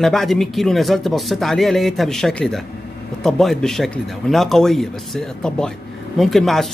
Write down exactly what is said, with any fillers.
انا بعد مية كيلو نزلت بصيت عليها لقيتها بالشكل ده، اتطبقت بالشكل ده، وانها قويه بس اتطبقت. ممكن مع